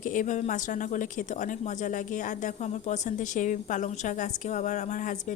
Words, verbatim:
এইভাবে মাছ রান্না করলে খেতে অনেক মজা লাগে। আর দেখো আমার পছন্দের সেই পালং শাক আজকেও আবার আমার হাজব্যান্ড